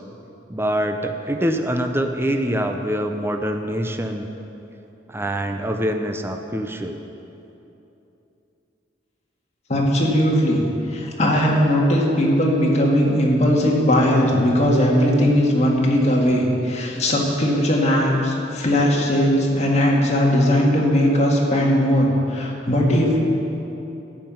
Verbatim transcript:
but it is another area where modernization and awareness are crucial. Absolutely. I have noticed people becoming impulsive buyers because everything is one click away. Subscription apps, flash sales, and ads are designed to make us spend more. But if